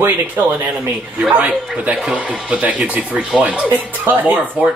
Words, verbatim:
way to kill an enemy. You're right, but that kill, but that gives you three coins. It does. But more important.